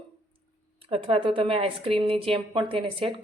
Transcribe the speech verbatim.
અથવા તો તમે આઈસ્ક્રીમની જેમ પણ તેને સેટ